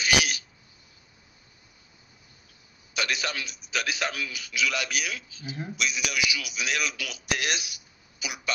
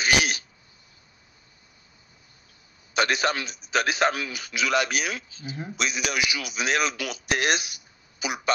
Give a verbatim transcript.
vie. Tandis ça, tandis ça, nous l'a bien, le président Jovenel Gontes pour le